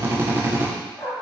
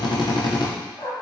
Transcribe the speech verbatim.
(no speech)